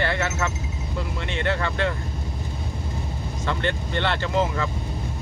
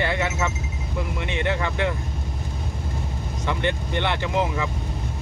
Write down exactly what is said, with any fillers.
แข่กันครับเบิ่งมือนี่เด้อครับเด้อสำเร็จเวลาจะโมงครับ